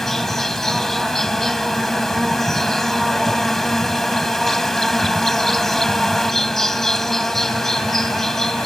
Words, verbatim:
(no speech)